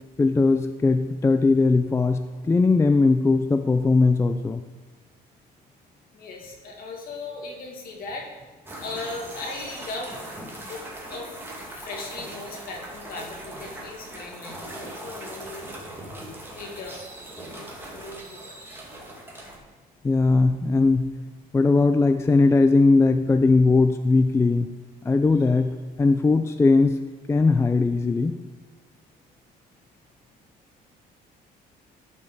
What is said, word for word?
Filters get dirty really fast. Cleaning them improves the performance also. Yes, and also you can see that uh, I love look of freshly washed car- carpet. They feels mind like filter. Yeah, and what about like sanitizing the cutting boards weekly? I do that, and food stains can hide easily.